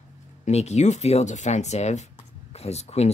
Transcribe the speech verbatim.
make you feel defensive, because Queen